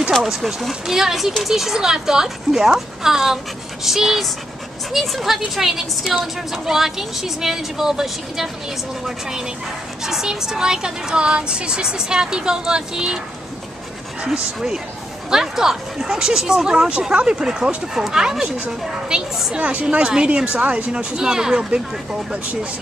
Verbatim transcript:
Tell us, Kristen. You know, as you can see, she's a lap dog. Yeah. Um, she's she needs some puppy training still in terms of walking. She's manageable, but she could definitely use a little more training. She seems to like other dogs. She's just this happy-go-lucky. She's sweet. Lap dog. You think she's, she's full wonderful. grown? She's probably pretty close to full grown. I would she's a, think so. Yeah, she's a nice medium size. You know, she's yeah. not a real big pit bull, but she's